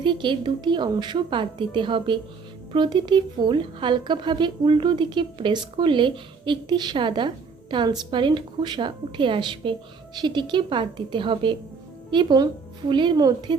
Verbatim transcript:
থেকে দুটি অংশ বাদ দিতে হবে। প্রতিটি ফুল হালকাভাবে উল্টো দিকে প্রেস করলে একটি সাদা ট্রান্সপারেন্ট খোসা উঠে আসবে, সেটিকে বাদ দিতে হবে এবং ফুলের মধ্যে